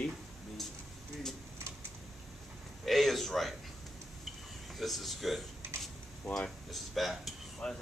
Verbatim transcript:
B. A is right. This is good. Why? This is bad.